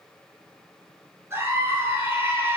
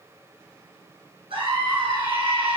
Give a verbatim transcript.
(no speech)